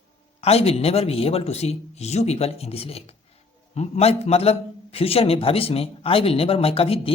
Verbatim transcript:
I will never be able to C you people in this lake. मैं मतलब future में, भविष्य में, आई विल नेवर, मैं कभी